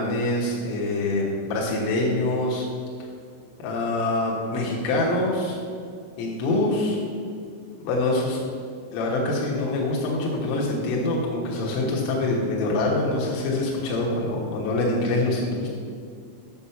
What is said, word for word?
eh, brasileños, ah, mexicanos, hindús. Bueno, esos, la verdad casi no me gusta mucho porque no les entiendo, como que su acento está medio, medio raro. No sé si has escuchado cuando, cuando hablan inglés los hindús.